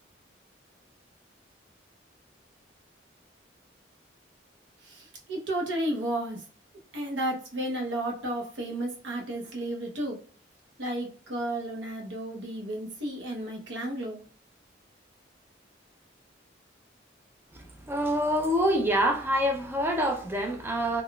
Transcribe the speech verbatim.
It totally was. And that's when a lot of famous artists lived too, like uh, Leonardo da Vinci and Michelangelo. Uh, oh yeah, I have heard of them. Uh,